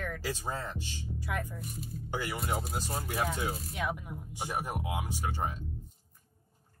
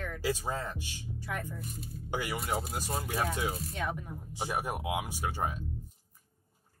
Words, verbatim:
It's ranch. Try it first. Okay, you want me to open this one? We yeah. have two. Yeah, open that one. Okay, okay. Oh, I'm just gonna try it.